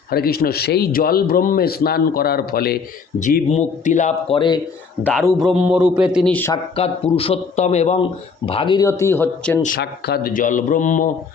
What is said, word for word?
হরে কৃষ্ণ। সেই জল ব্রহ্মে স্নান করার ফলে জীব মুক্তি লাভ করে। দারু ব্রহ্মরূপে তিনি সাক্ষাৎ পুরুষোত্তম এবং ভাগীরথী হচ্ছেন সাক্ষাৎ জল ব্রহ্ম।